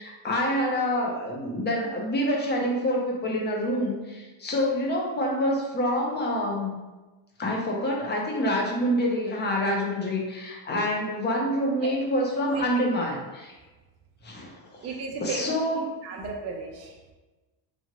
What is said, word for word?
I had a um, then we were sharing four people in a room. So you know, one was from um, I forgot. I think Rajahmundry, ha, Rajahmundry, and one roommate was from Andaman. It is a famous So in Andhra Pradesh.